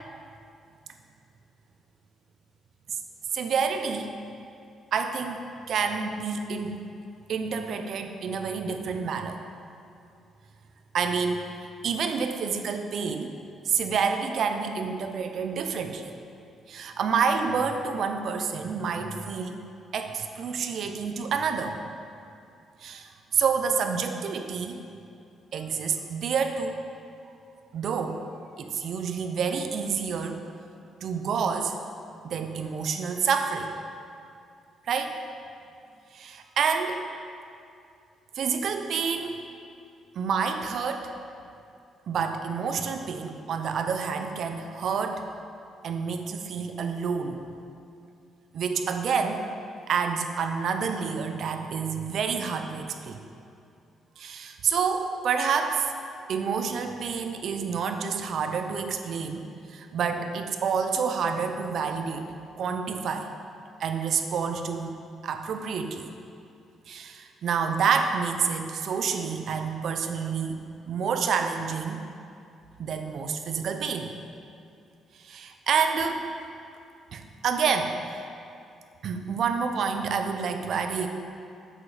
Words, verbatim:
Severity, I think, can be in, interpreted in a very different manner. I mean, even with physical pain, severity can be interpreted differently. A mild burn to one person might feel excruciating to another. So the subjectivity exists there too, though it's usually very easier to gauze than emotional suffering, right? And physical pain might hurt, but emotional pain, on the other hand, can hurt and make you feel alone, which again adds another layer that is very hard to explain. So perhaps emotional pain is not just harder to explain, but it's also harder to validate, quantify, and respond to appropriately. Now that makes it socially and personally more challenging than most physical pain. And uh, again, one more point I would like to add here.